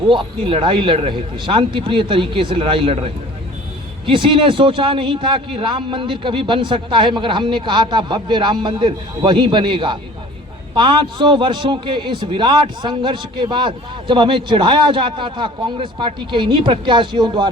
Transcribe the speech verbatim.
वो अपनी लड़ाई लड़ रहे थे, शांति प्रिय तरीके से लड़ाई लड़ रहे थे। किसी ने सोचा नहीं था कि राम मंदिर कभी बन सकता है, मगर हमने कहा था भव्य राम मंदिर वहीं बनेगा। पाँच सौ वर्षों के इस विराट संघर्ष के बाद जब हमें चिढ़ाया जाता था कांग्रेस पार्टी के इन्हीं प्रत्याशियों द्वारा